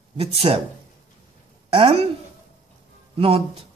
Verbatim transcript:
بتساوي ام نود